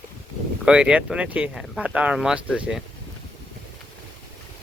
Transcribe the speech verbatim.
કોઈ રહેતું નથી, વાતાવરણ મસ્ત છે.